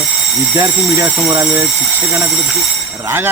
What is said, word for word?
विद्यार्थी मीडियासमोर आलेले शिक्षकांना कुठेतरी राग